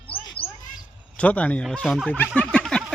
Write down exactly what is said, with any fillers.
છો તાણી હવે શાંતિથી